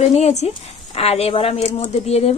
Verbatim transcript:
নিয়েছি। আর এবার আমি এর মধ্যে দিয়ে দেব